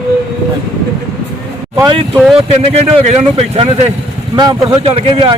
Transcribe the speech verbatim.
ਭਾਈ ਦੋ ਤਿੰਨ ਘੰਟੇ ਹੋ ਗਏ ਉਹਨੂੰ ਬੈਠਾ ਨੇ ਤੇ ਮੈਂ ਅੰਮ੍ਰਿਤਸਰ ਚੱਲ ਕੇ ਵੀ ਆ